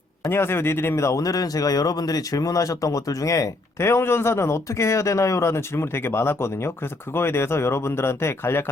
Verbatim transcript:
안녕하세요, 니들입니다. 오늘은 제가 여러분들이 질문하셨던 것들 중에 대형 전사는 어떻게 해야 되나요? 라는 질문이 되게 많았거든요. 그래서 그거에 대해서 여러분들한테 간략하게